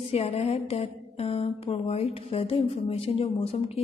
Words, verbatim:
से आ रहा है दैट प्रोवाइड वेदर इंफॉर्मेशन, जो मौसम की